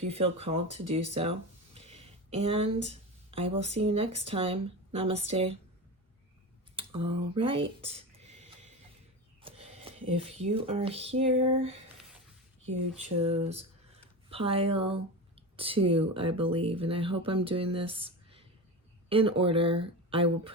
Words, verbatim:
if you feel called to do so. And I will see you next time. Namaste. All right. If you are here, you chose pile two, I believe, and I hope I'm doing this in order. I will put